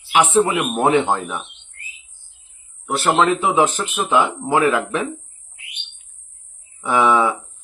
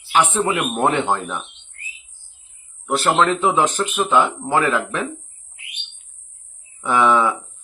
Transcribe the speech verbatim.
আছে বলে মনে হয় না। তো সম্মানিত দর্শক শ্রোতা, মনে রাখবেন